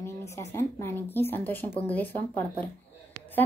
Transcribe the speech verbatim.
Mini சாசன் நான் இன்னைக்கு சந்தோஷம் பொங்குதே சாங் பாட போகிறேன்.